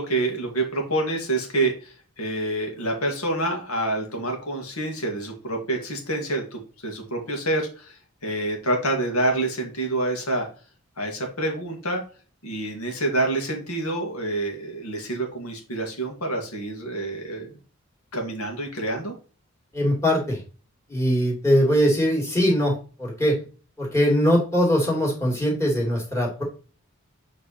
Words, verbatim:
Lo que, lo que propones es que eh, la persona, al tomar conciencia de su propia existencia, de, tu- de su propio ser, eh, trata de darle sentido a esa, a esa pregunta y en ese darle sentido eh, le sirve como inspiración para seguir eh, caminando y creando. En parte. Y te voy a decir sí y no, ¿por qué? Porque no todos somos conscientes de nuestra